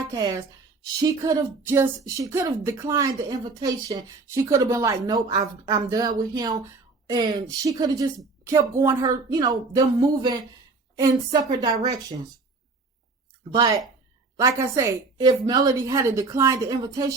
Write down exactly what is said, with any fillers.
podcast, she could have just, she could have declined the invitation. She could have been like, nope, I've, I'm done with him. And she could have just kept going her, you know, them moving in separate directions. But like I say, if Melody had declined the invitation,